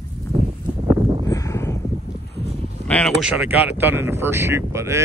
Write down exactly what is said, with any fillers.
Man, I wish I'd have got it done in the first shoot, but